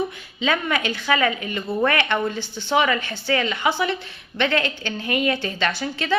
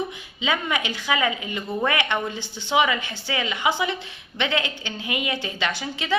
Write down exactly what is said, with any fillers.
لما الخلل اللي جواه او الاستثارة الحسية اللي حصلت بدأت ان هي تهدى. عشان كده